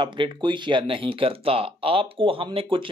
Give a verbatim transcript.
Update कोई share नहीं करता। आपको हमने कुछ